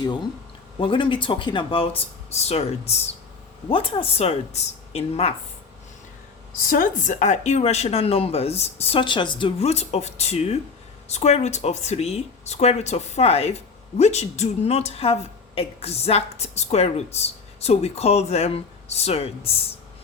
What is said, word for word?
We're going to be talking about surds. What are surds in math? Surds are irrational numbers such as the root of two, square root of three, square root of five, which do not have exact square roots. So we call them surds.